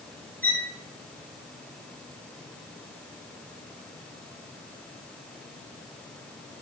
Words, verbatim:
(no speech)